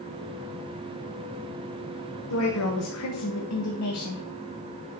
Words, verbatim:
Story Girl was crimson with indignation.